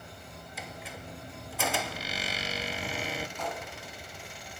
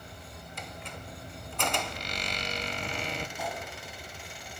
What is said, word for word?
(no speech)